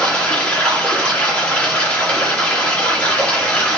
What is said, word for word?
(no speech)